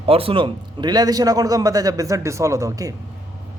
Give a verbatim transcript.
और सुनो, realisation account का बताया जब बिजनेस डिसॉल्व होता है, ओके।